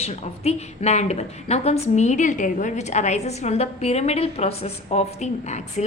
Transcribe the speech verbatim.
of the mandible. Now comes medial pterygoid, which arises from the pyramidal process of the maxilla.